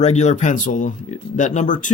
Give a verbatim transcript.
regular pencil. That number two